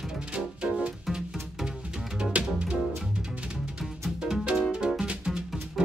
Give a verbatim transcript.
(no speech)